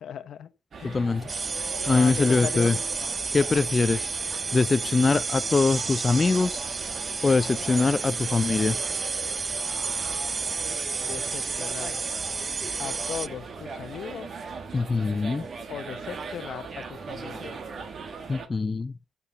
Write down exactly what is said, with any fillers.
Totalmente. A mí me salió este. ¿Qué prefieres? ¿Decepcionar a todos tus amigos o decepcionar a tu familia? Decepcionar a todos tus amigos Ujú, o decepcionar a tu familia. ujú.